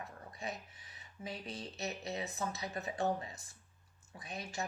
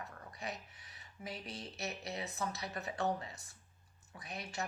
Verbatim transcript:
Okay, maybe it is some type of illness. Okay,